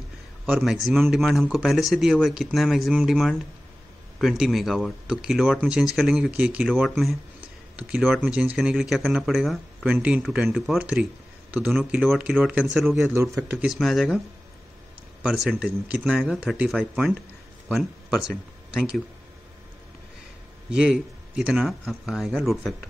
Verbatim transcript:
और maximum demand हमको पहले से दिया हुआ है, कितना है मैक्सिमम डिमांड, ट्वेंटी मेगावाट। तो किलोवाट में चेंज कर लेंगे क्योंकि ये किलोवाट में है, तो किलोवाट में चेंज करने के लिए क्या करना पड़ेगा, twenty into ten to power three. तो दोनों किलोवाट किलोवाट कैंसिल हो गया, लोड फैक्टर किस में आ जाएगा, परसेंटेज में, कितना आएगा, thirty five point one percent. Thank you. ये इतना आपका आएगा लोड फैक्टर।